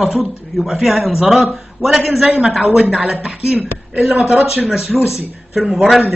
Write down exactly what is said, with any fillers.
المفروض يبقى فيها انذارات، ولكن زي ما اتعودنا على التحكيم اللي ما طردش المسلوسي في المباراه اللي